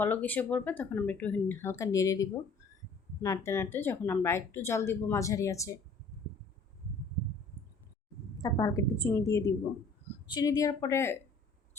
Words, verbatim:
পলক এসে পড়বে তখন আমরা একটু হালকা নেড়ে দিব, নাড়তে নাড়তে যখন আমরা একটু জল দিব মাঝারি আছে, তারপর হালকা একটু চিনি দিয়ে দিব। চিনি দেওয়ার পরে